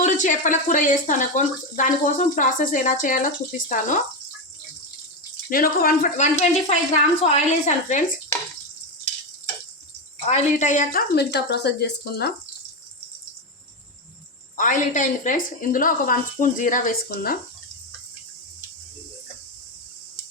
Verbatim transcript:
ఊరు చేపల కూర చేస్తాను. దానికోసం ప్రాసెస్ ఎలా చేయాలో చూపిస్తాను. నేను ఒక one one twenty five grams oil వేసాను ఫ్రెండ్స్. ఆయిల్ హీట్ అయ్యాక మిగతా ప్రాసెస్ చేసుకుందాం. ఆయిల్ హీట్ అయింది ఫ్రెండ్స్. ఇందులో ఒక వన్ స్పూన్ జీరా వేసుకుందాం.